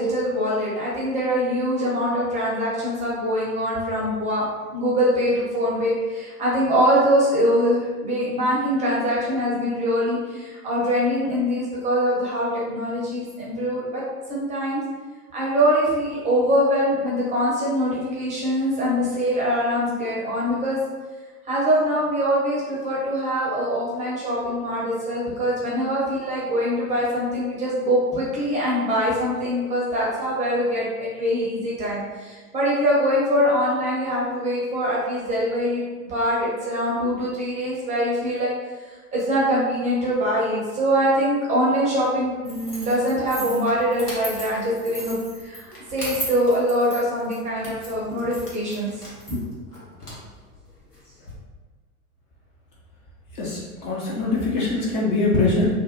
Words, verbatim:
digital wallet. I think there are huge amount of transactions are going on from Wa- Google Pay to Phone Pay. I think all those uh, ba- banking transaction has been really uh, trending in these because of the how technology is improved. But sometimes I really feel overwhelmed when the constant notifications and the sale alarms get on, because as of now we always prefer to have a offline shopping mart itself, because whenever I feel like going to buy something, we just go quickly and buy something, because that's how where we get in very easy time. But if you're going for online, you have to wait for at least delivery part. It's around two to three days where you feel like it's not convenient to buy it. So I think online shopping mm, doesn't have bombarded us like that, just giving a sales to alert or something kind of uh, notifications. Yes, constant notifications can be a pressure,